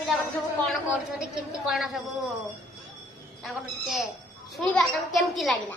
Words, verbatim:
सब कौन कर केमती कौन सब शुणा केमती लगे।